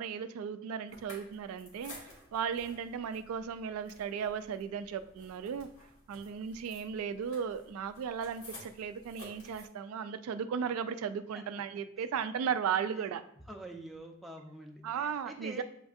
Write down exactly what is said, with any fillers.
ఏదో చదువుతున్నారంటే చదువుతున్నారు అంతే. వాళ్ళు ఏంటంటే మనీ కోసం ఇలాగ స్టడీ అవర్స్ అది ఇది అని చెప్తున్నారు. అంతకుమించి ఏం లేదు. నాకు వెళ్ళాలనిపించట్లేదు కానీ ఏం చేస్తాము, అందరు చదువుకున్నారు కాబట్టి చదువుకుంటున్నా అని చెప్పేసి అంటున్నారు వాళ్ళు కూడా. అయ్యో! పాపమండి. ఆ! అయితే నిజం.